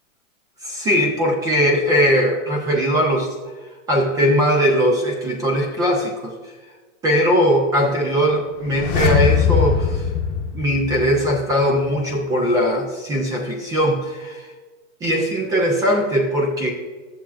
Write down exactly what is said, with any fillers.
Sí, porque eh, referido a los, al tema de los escritores clásicos, pero anteriormente a eso mi interés ha estado mucho por la ciencia ficción. Y es interesante porque